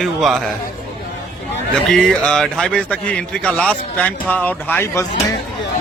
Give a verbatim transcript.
हुआ है, जबकि ढाई बजे तक ही एंट्री का लास्ट टाइम था और ढाई बजने